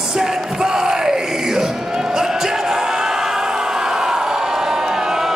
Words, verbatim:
Senpai!